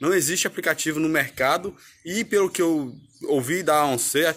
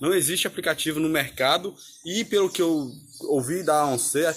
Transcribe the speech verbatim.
Não existe aplicativo no mercado e, pelo que eu ouvi da ONCE,